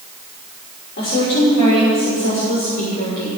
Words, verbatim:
A certain very successful speaker